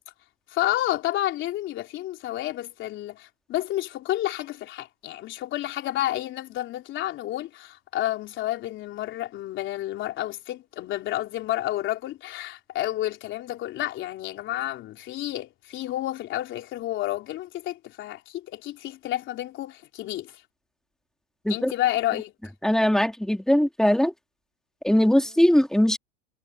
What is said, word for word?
فاه طبعا لازم يبقى فيه مساواة، بس ال... بس مش في كل حاجة في الحياة، يعني مش في كل حاجة بقى ايه نفضل نطلع نقول آه مساواة بين المرأة بين المرأة والست، ب- بين قصدي المرأة والرجل، آه والكلام ده كله. لا يعني يا جماعة، في في هو في الأول في الآخر هو راجل وانتي ست، فأكيد أكيد في اختلاف ما بينكم كبير. انتي بالظبط. بقى ايه رأيك؟ انا معاكي جدا فعلا. ان بصي م- مش